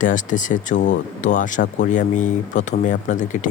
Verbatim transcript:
ঘুরতে আসতেছে। তো তো আশা করি আমি প্রথমে আপনাদেরকে